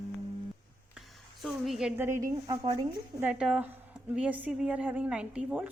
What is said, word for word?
So we get the reading accordingly that uh, V S C we are having ninety volts,